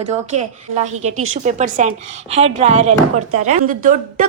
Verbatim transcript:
Okay ಎಲ್ಲ ಹೀಗೆ tissue papers and hair dryer ಎಲ್ಲ ಕೊಡ್ತಾರೆ. ಒಂದು ದೊಡ್ಡ